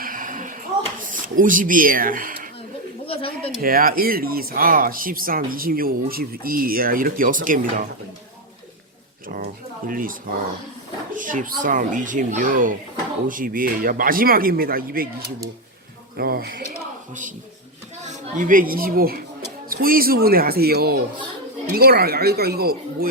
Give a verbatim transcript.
오십일. 뭐가 잘못된 거야? 일, 이, 사, 십삼, 이십육, 오십이 이렇게 여섯 개입니다. 자, 일, 이, 사, 십삼, 이십육, 오십이. 야, 마지막입니다. 이백이십오. 아, 이백이십오. 소인수분해 하세요. 이거랑, 그러니까 이거 뭐예요?